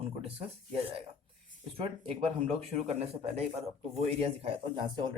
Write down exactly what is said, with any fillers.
उनको डिस्कस किया जाएगा। स्टूडेंट एक बार हम लोग शुरू करने से पहले एक बार आपको वो एरिया दिखाया था जहाँ से